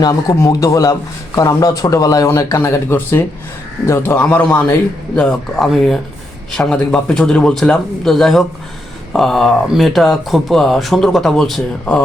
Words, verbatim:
আমি খুব মুগ্ধ হলাম, কারণ আমরাও ছোটোবেলায় অনেক কান্নাকাটি করছি, যেহেতু আমারও মা নেই। আমি সাংবাদিক বাপ্পি চৌধুরী বলছিলাম। তো যাই হোক, মেয়েটা খুব সুন্দর কথা বলছে।